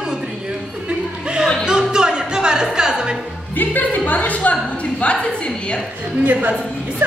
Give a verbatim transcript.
внутреннюю. Ну, Тоня, давай рассказывай. Виктор Степанович Лагутин, двадцать семь лет. Мне двадцать пять.